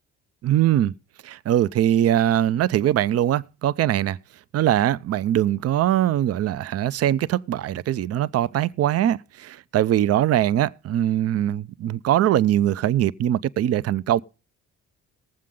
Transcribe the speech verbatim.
Ừm, ừ, thì, à, nói thiệt với bạn luôn á, có cái này nè, đó là á bạn đừng có, gọi là hả, xem cái thất bại là cái gì đó nó to tát quá. Tại vì rõ ràng á, ừm, có rất là nhiều người khởi nghiệp nhưng mà cái tỷ lệ thành công